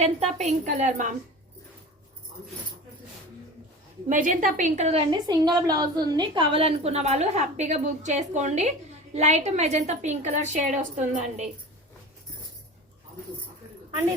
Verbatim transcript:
Magenta pink colour ma'am, magenta pink colour అండి. Single blouse ఉంది, కావాలనుకున్న వాళ్ళు హ్యాపీగా బుక్ చేసుకోండి. Light magenta pink colour shade వస్తుందండి. అండ్